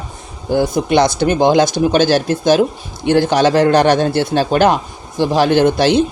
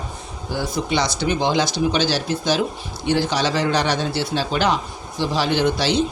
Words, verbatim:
శుక్లాష్టమి బహుళాష్టమి కూడా జరిపిస్తారు. ఈరోజు కాలభైరవుడు ఆరాధన చేసినా కూడా శుభాలు జరుగుతాయి.